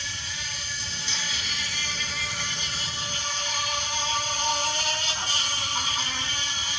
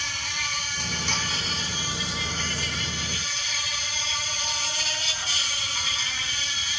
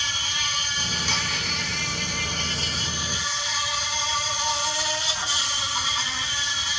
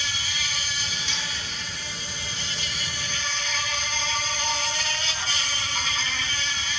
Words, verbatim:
(no speech)